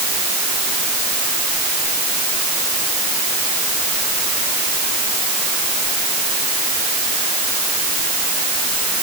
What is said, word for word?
(no speech)